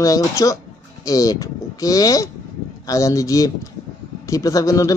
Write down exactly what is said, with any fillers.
आएंगे बच्चों eight. Okay आ जान दीजिए। थ्री प्लस फाइव का